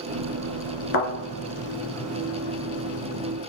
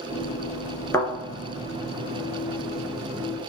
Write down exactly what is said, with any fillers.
(no speech)